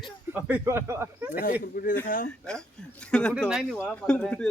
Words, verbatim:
कुरकुरे दिखाओ कुरकुरे नहीं नहीं वहाँ पड़ रहा है।